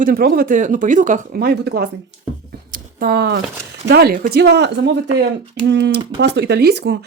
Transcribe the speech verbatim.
Будемо пробувати, ну, по відгуках має бути класний. Так, далі, хотіла замовити м, пасту італійську,